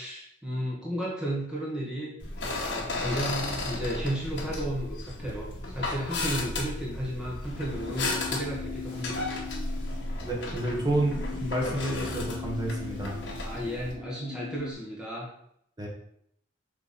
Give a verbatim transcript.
음, 꿈 같은 그런 일이 당장 이제 현실로 다가오는 것 같아요. 사실 한편으로는 재밌긴 하지만 한편으로는 기대가 되기도 합니다. 네, 오늘 좋은 말씀 해주셔서 감사했습니다. 아, 예, 말씀 잘 들었습니다. 네.